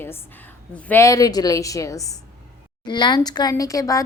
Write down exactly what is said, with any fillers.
Very delicious. Lunch करने के बाद